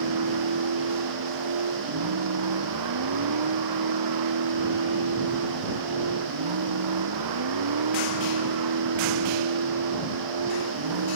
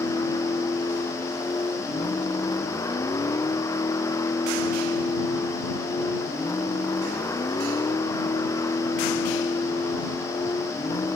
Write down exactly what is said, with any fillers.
(no speech)